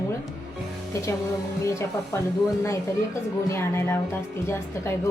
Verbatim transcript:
त्याच्यामुळं मग याच्या पप्पाला दोन नाही तर एकच गोणी आणायला लावत असते, जास्त काय